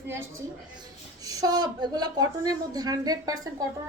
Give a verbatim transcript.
নিয়ে আসছি সব এগুলো কটনের মধ্যে হান্ড্রেড পার্সেন্ট কটন